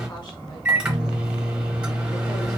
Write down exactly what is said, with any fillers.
caution label.